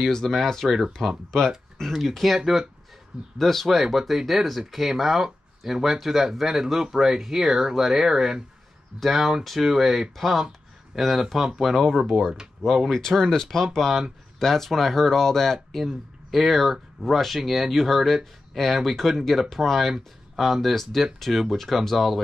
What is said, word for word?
use the macerator pump, but you can't do it this way. What they did is it came out and went through that vented loop right here, let air in, down to a pump, and then the pump went overboard. Well, when we turned this pump on, that's when I heard all that in air rushing in. You heard it, and we couldn't get a prime on this dip tube, which comes all the way